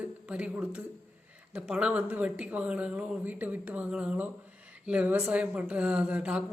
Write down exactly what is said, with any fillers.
பறி கொடுத்து இந்த பணம் வந்து வட்டிக்கு வாங்கினாங்களோ வீட்டை விட்டு வாங்கினாங்களோ இல்லை விவசாயம் பண்ணுற அதை டாக்குமெண்ட்